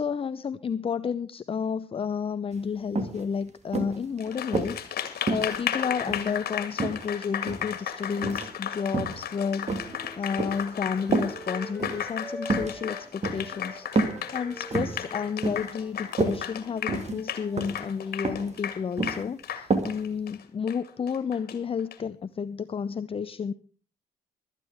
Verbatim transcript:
also have some importance of uh, mental health here. Like uh, in modern life, uh, people are under constant pressure due to the studies, jobs, work, uh, family responsibilities, and some social expectations. And stress, anxiety, depression have increased even in young people also. Mm, mo- poor mental health can affect the concentration,